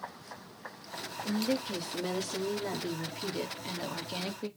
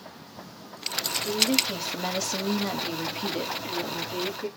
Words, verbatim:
In this case, the medicine need not be repeated, and the organic